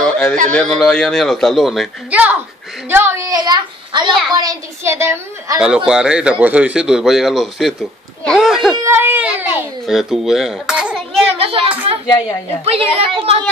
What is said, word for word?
Elías no le vaya ni a los talones. Yo, yo voy a llegar a los cuarenta y siete. A los cuarenta, por eso dice tú vas a llegar a los doscientos. Ya, para que tú veas. Ya, ya, ya. Después llegar como